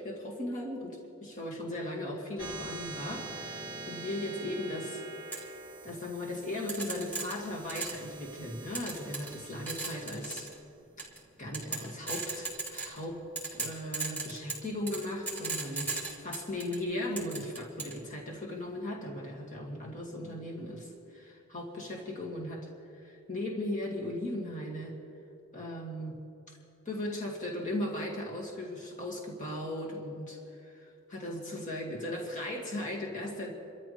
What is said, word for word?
getroffen haben und ich aber schon sehr lange auch viel in Spanien war. Und wir jetzt eben das, das, sagen wir mal, das Erbe von seinem Vater weiterentwickeln. Ja, also der hat es lange Zeit als, gar nicht als Haupt, Hauptbeschäftigung äh, gemacht, sondern fast nebenher, wo ich frage, wo er die Zeit dafür genommen hat, aber der hat ja auch ein anderes Unternehmen als Hauptbeschäftigung und hat nebenher die Olivenhaine ähm, bewirtschaftet und immer weiter ausge, ausgebaut und hat er sozusagen in seiner Freizeit in erster